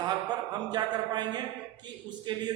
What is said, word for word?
आधार पर हम क्या कर पाएंगे कि उसके लिए